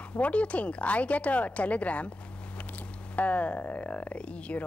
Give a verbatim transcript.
What do you think? I get a telegram, uh, you know,